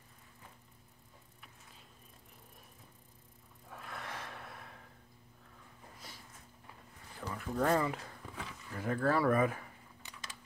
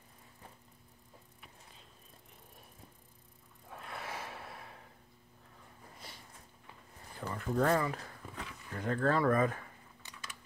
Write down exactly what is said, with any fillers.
Going for ground. Here's that ground rod.